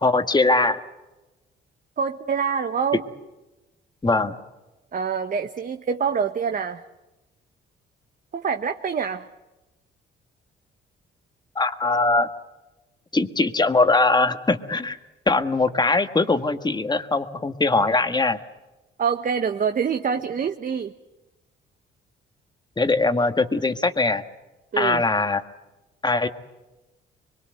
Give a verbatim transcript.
Coachella. Coachella đúng không? Vâng. Ờ, nghệ sĩ K-pop đầu tiên à? Không phải Blackpink à? À, chị chị chọn một à, chọn một cái cuối cùng thôi chị, không không chưa hỏi lại nha. Ok được rồi, thế thì cho chị list đi. Để để em ờ, cho chị danh sách này. A Ừ. là ai